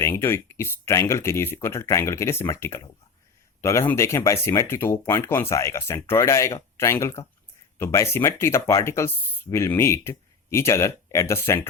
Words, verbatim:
सकते हैं जो इस ट्रायंगल के लिए, इक्वेटोरियल ट्रायंगल के लिए सिमेट्रिकल होगा। तो अगर हम देखें बाय सिमेट्री तो वो पॉइंट कौन सा आएगा, सेंट्रॉइड आएगा ट्रायंगल का। तो by symmetry the particles will meet each other at the centroid